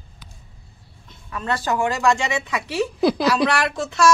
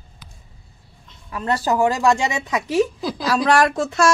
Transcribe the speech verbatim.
আমরা শহরে বাজারে থাকি, আমরা আর কোথাও